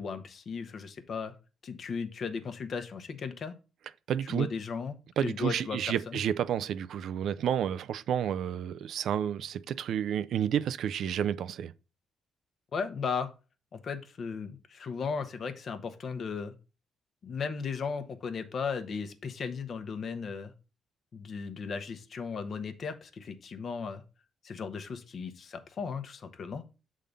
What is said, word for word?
ou un psy, enfin je sais pas. Tu tu tu as des consultations chez quelqu'un? Pas du Tu vois tout, des gens? pas du Tu tout, vois tu j'y vois j'y ai personne? j'y ai pas pensé du coup, je honnêtement, heu, franchement, heu, c'est un c'est peut-être u une idée parce que j'y ai jamais pensé. Ouais, bah, en fait, heu, souvent, c'est vrai que c'est important de même des gens qu'on connaît pas, des spécialistes dans le domaine, heu, de de la gestion, heu, monétaire, parce qu'effectivement, heu, c'est le genre de choses qui s'apprend, hein, tout simplement.